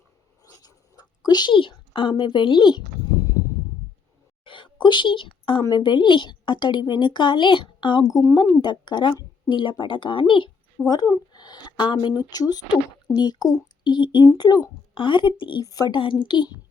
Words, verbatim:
ఖుషీ ఆమె వెళ్ళి ఖుషీ ఆమె వెళ్ళి అతడి వెనుకాలే ఆ గుమ్మం దగ్గర నిలబడగానే వరుణ్ ఆమెను చూస్తూ, నీకు ఈ ఇంట్లో ఆరతి ఇవ్వడానికి